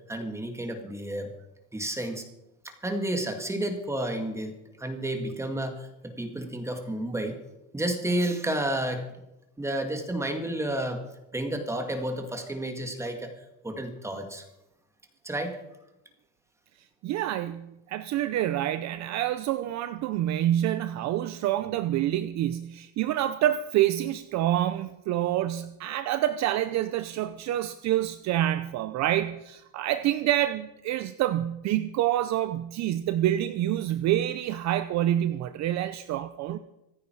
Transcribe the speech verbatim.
and many kind of the uh, designs, and they succeeded for in this, and they become uh, the people think of Mumbai. Just their uh, the just the mind will uh, bring the thought about the first images like uh, hotel thoughts. It's right. Yeah, I- absolutely right. And I also want to mention how strong the building is. Even after facing storm, floods, and other challenges, the structure still stand firm, right? I think that is the because of this, the building use very high quality material and strong